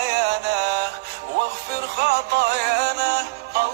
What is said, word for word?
واغفر خطايانا.